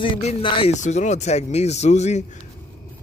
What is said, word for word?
Be nice, Susie. Don't attack me, Susie.